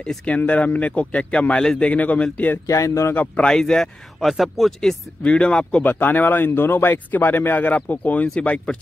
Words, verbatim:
इसके अंदर हमने को क्या क्या माइलेज देखने को मिलती है, क्या इन दोनों का प्राइस है और सब कुछ इस वीडियो में आपको बताने वाला हूँ। इन दोनों बाइक्स के बारे में अगर आपको कोई सी बाइक